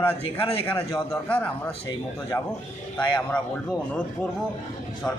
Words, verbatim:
আমরা যেখানে যেখানে যাওয়া দরকার আমরা সেই মতো যাব। তাই আমরা বলবো, অনুরোধ করব সরকার